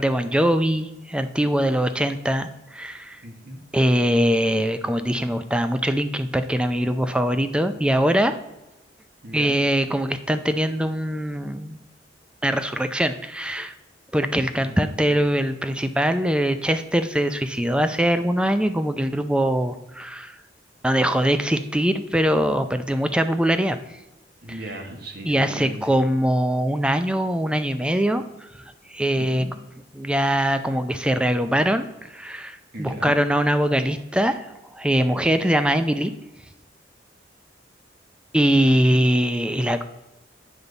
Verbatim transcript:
de Bon Jovi, antiguo de los ochenta. Eh, como te dije, me gustaba mucho Linkin Park, que era mi grupo favorito. Y ahora, eh, como que están teniendo un, una resurrección. Porque el cantante, el, el principal, eh, Chester, se suicidó hace algunos años y como que el grupo no dejó de existir, pero perdió mucha popularidad. Yeah, sí. Y hace como un año, un año y medio, eh, ya como que se reagruparon, yeah. buscaron a una vocalista, eh, mujer, se llama Emily, y, y la